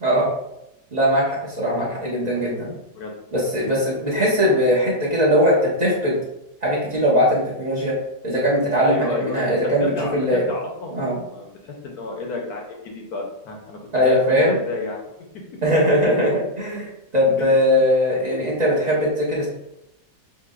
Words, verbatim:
اه لا معاك حق الصراحه، معاك حق جدا جدا. بجد. بس بس بتحس بحته كده اللي هو انت بتفقد حاجات كتير لو بعت التكنولوجيا، اذا كانت بتتعلم ايوه حاجات ايوه، منها، اذا انت كانت بتشوف بترجع ال بترجع اصلا اه بتحس ان هو ايه ده يا جدعان، ايه الجديد بقى؟ ها، انا كنت ايوه بذاكر كده فاهم. ازاي يعني؟ طب آه، يعني انت بتحب تذاكر